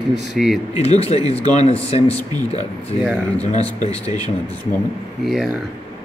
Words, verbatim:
You can see it. It looks like it's going at the same speed at the yeah. International Space Station at this moment. Yeah.